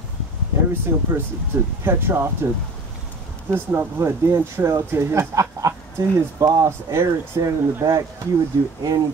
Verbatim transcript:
Every single person, to Petrov, to this knucklehead Dan Trail, to his to his boss Eric standing in the back, he would do anything.